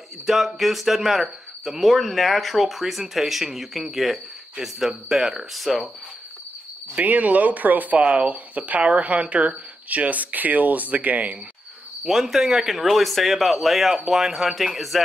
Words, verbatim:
duck, goose, doesn't matter. The more natural presentation you can get is the better. So being low profile, the Power Hunter just kills the game. One thing I can really say about layout blind hunting is that